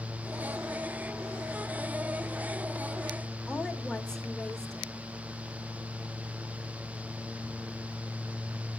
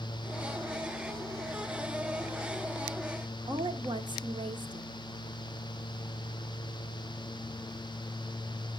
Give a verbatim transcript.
All at once he raised it.